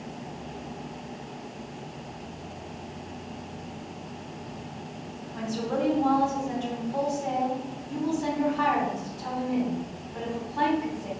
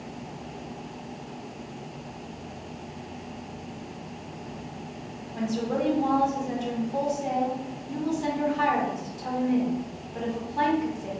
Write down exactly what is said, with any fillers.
When Sir William Wallace is entering full sail, you will send your hirelings to tow him in; but if a plank could save